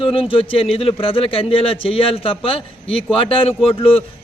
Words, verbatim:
నుంచి వచ్చే నిధులు ప్రజలకు అందేలా చేయాలి తప్ప ఈ కోటాను కోట్లు